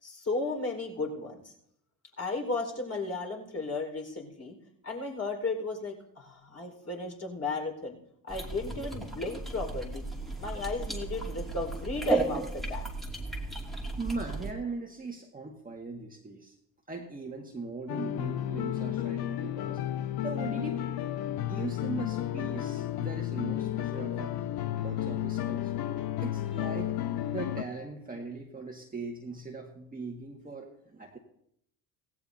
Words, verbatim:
So many good ones. I watched a Malayalam thriller recently and my heart rate was like, "Ah, I finished a marathon. I didn't even blink properly. My eyes needed recovery time after that. Malayalam industry is on fire these days, and even small independent films are shining because the O T T gives them a space that is no pressure of box office collection. It's like the talent finally found a stage instead of begging for attention.